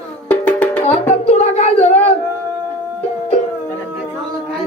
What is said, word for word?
आता तुला काय झालं?